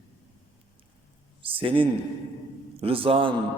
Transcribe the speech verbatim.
Senin rızan